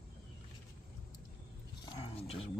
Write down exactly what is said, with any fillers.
Just